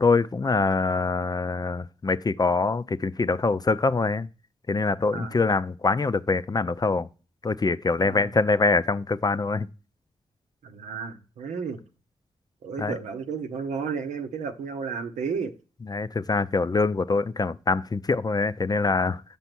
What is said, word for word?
tôi cũng là mới chỉ có cái chứng chỉ đấu thầu sơ cấp thôi ấy. Thế nên là tôi cũng À, chưa làm quá nhiều được về cái mảng đấu thầu. Tôi chỉ kiểu le ve chân le ve ở trong cơ quan thôi. à, thế thì tôi Đấy, tưởng là cái chỗ gì ngon ngon thì anh em mình kết hợp nhau làm tí. đấy thực ra kiểu lương của tôi cũng cần tám chín triệu thôi ấy. Thế nên là